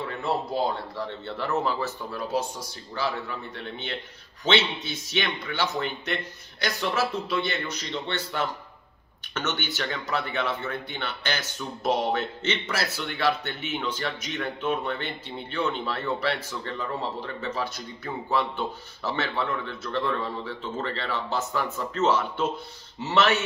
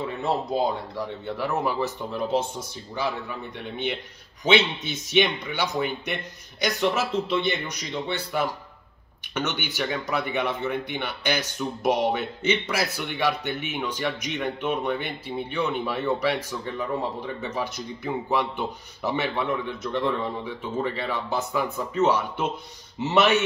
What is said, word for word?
non vuole andare via da Roma, questo ve lo posso assicurare tramite le mie fuenti, sempre la fuente. E soprattutto ieri è uscito questa notizia che in pratica la Fiorentina è su Bove. Il prezzo di cartellino si aggira intorno ai venti milioni, ma io penso che la Roma potrebbe farci di più, in quanto a me il valore del giocatore mi hanno detto pure che era abbastanza più alto. Ma